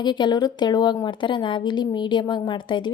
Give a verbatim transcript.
ಹಾಗೆ ಕೆಲವರು ತೆಳುವಾಗಿ ಮಾಡ್ತಾರೆ, ನಾವಿಲ್ಲಿ ಮೀಡಿಯಮ್ ಆಗಿ ಮಾಡ್ತಾ ಇದೀವಿ.